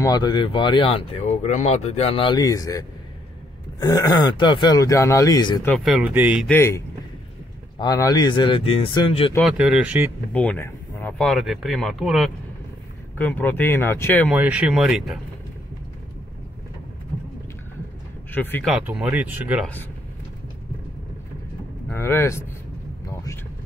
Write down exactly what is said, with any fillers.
O grămadă de variante, o grămadă de analize, tot felul de analize, tot felul de idei. Analizele din sânge, toate au reușit bune, în afară de prima tură, când proteina C m-a ieșit mărită. Și ficatul mărit și gras. În rest, nu știu.